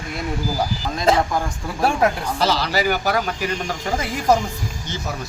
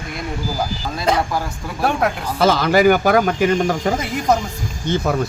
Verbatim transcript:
ಏನು ಇರುವುದಿಲ್ಲ ಆನ್ಲೈನ್ ವ್ಯಾಪಾರಸ್ಥರು ಅಲ್ಲ ಆನ್ಲೈನ್ ವ್ಯಾಪಾರ ಮತ್ತೆ ಏನು ಬಂದ್ರೆ sir E pharmacy E pharmacy